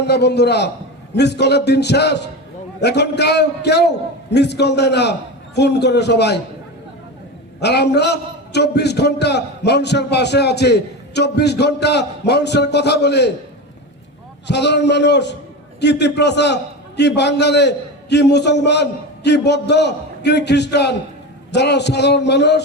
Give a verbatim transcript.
বন্ধুরা মিস কলের দিন শেষ, এখন কেউ মিস কল দেয় না, ফোন করে সবাই। আর আমরা চব্বিশ ঘন্টা মানুষের পাশে আছি, চব্বিশ ঘন্টা মানুষের কথা বলে। সাধারণ মানুষ কি তিপ্রাসা, কি বাঙালি, কি মুসলমান, কি বৌদ্ধ, কি খ্রিস্টান, যারা সাধারণ মানুষ